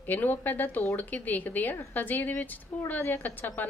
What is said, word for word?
ਇਹਨੂੰ ਆਪਾਂ ਇਦਾਂ ਤੋੜ ਕੇ ਦੇਖਦੇ ਆ, ਹਜੇ ਇਹਦੇ ਵਿੱਚ ਥੋੜਾ ਜਿਹਾ ਕੱਚਾਪਨ